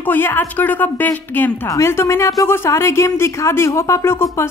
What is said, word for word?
को ये आज के वीडियो का बेस्ट गेम था। वेल तो मैंने आप लोगों को सारे गेम दिखा दी। होप आप लोगों को